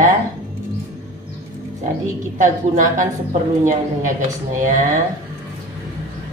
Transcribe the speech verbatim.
Ya. Jadi kita gunakan seperlunya aja ya guys, nah ya.